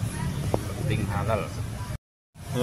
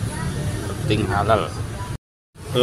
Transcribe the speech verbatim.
penting halal.